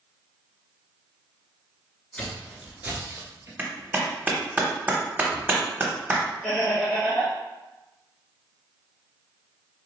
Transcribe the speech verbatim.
(no speech)